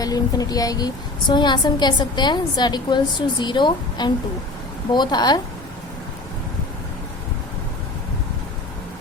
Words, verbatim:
Value infinity आएगी। सो so, यहाँ से हम कह सकते हैं z equals to zero and to both are